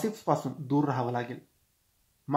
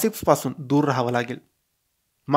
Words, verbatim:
गॉसिप्सपासून दूर राहावं लागेल.